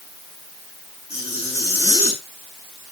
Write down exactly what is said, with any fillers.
(no speech)